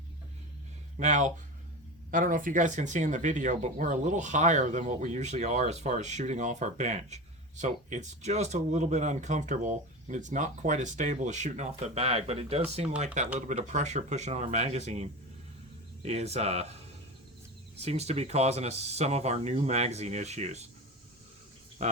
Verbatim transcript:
Now, I don't know if you guys can see in the video, but we're a little higher than what we usually are as far as shooting off our bench. So it's just a little bit uncomfortable, and it's not quite as stable as shooting off the bag, but it does seem like that little bit of pressure pushing on our magazine is uh, seems to be causing us some of our new magazine issues.